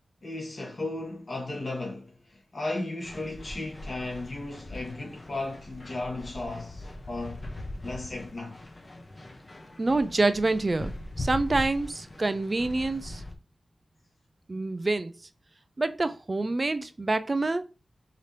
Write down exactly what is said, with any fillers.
is a whole other level. I usually cheat and use a good quality jarred sauce or lasagna. No judgment here. Sometimes convenience mm, wins. But the homemade bechamel?